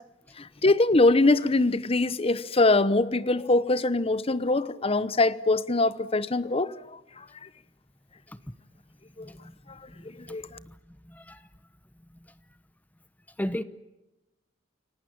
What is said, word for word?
Do you think loneliness could decrease if uh, more people focused on emotional growth alongside personal or professional growth? I think